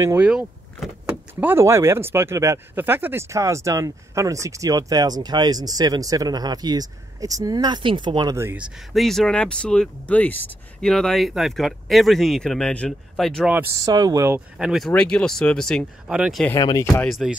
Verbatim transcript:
Wheel. By the way, we haven't spoken about the fact that this car's done one hundred sixty odd thousand Ks in seven, seven and a half years. It's nothing for one of these. These are an absolute beast. You know, they, they've got everything you can imagine. They drive so well, and with regular servicing, I don't care how many Ks these